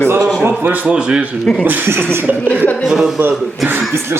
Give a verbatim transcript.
За год пройшло, живеш. Після